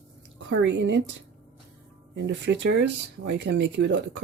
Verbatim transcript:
curry in it, in the fritters, or you can make it without the curry.